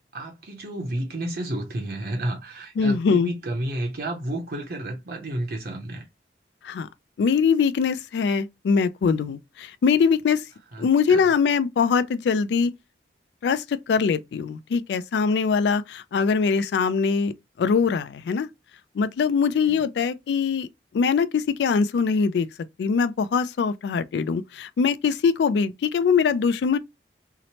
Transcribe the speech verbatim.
आपकी जो वीकनेसेस होती हैं, है ना? या हुँ, कोई भी हुँ। कमी है, क्या आप वो खुलकर रख पाती हैं उनके सामने? हाँ, मेरी वीकनेस है, मैं खुद हूँ। मेरी वीकनेस मुझे अच्छा। ना मैं बहुत जल्दी ट्रस्ट कर लेती हूँ, ठीक है? सामने वाला अगर मेरे सामने रो रहा है, है ना? मतलब मुझे ये हुँ, होता है कि मैं ना किसी के आँसू नहीं देख सकती, मैं बहुत सॉफ्ट हार्टेड हूँ। मैं किसी को भी ठीक है, वो मेरा दुश्मन